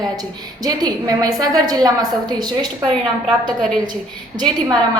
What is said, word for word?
છે, જેથી મેં મહીસાગર જિલ્લામાં સૌથી શ્રેષ્ઠ પરિણામ પ્રાપ્ત કરેલ છે, જેથી મારા